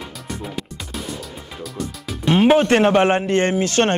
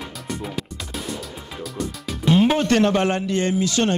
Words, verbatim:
Mbote na balandi ya émission na